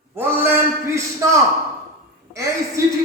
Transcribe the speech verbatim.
বললেন কৃষ্ণ এই চিঠি